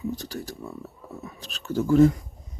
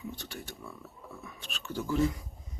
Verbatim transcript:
No tutaj to mamy troszkę do góry.